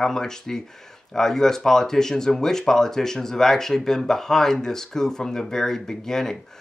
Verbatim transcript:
how much the uh, U S politicians and which politicians have actually been behind this coup from the very beginning.